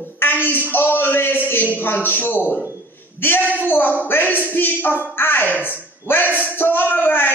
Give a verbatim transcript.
and he's always in control. Therefore, when we speak of idols, when storm arises,